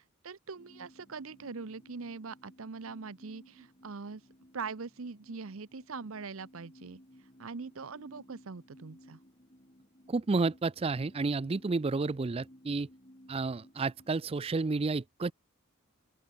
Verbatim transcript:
तर तुम्ही असं कधी ठरवलं, की नाही बा आता मला माझी अ, प्रायव्हसी जी आहे ती सांभाळायला पाहिजे आणि तो अनुभव कसा होता तुमचा? खूप महत्त्वाचं आहे आणि अगदी तुम्ही बरोबर बोललात, की अ, आजकाल सोशल मीडिया इतकं